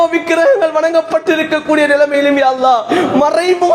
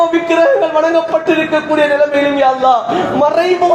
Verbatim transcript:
விக்கிரகங்கள் வணங்கப்பட்டிருக்கக்கூடிய நிலைமையிலும் யா அல்லாஹ் மறைமுக